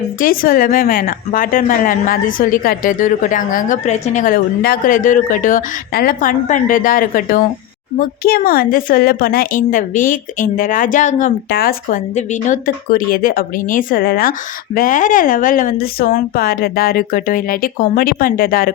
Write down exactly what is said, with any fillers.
எப்படி சொல்லவே வேணாம். வாட்டர் மெலன் மாதிரி சொல்லி கட்டுறதும் இருக்கட்டும், அங்கங்கே பிரச்சனைகளை உண்டாக்குறதும் இருக்கட்டும், நல்லா ஃபன் பண்ணுறதா இருக்கட்டும். முக்கியமாக வந்து சொல்லப்போனால் இந்த வீக் இந்த ராஜாங்கம் டாஸ்க் வந்து வினோத்துக்குரியது அப்படின்னே சொல்லலாம். வேறு லெவலில் வந்து சாங் பாடுறதா இருக்கட்டும், இல்லாட்டி காமெடி பண்ணுறதா இருக்கட்டும்,